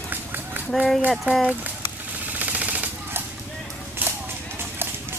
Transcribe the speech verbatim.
Lariat tag.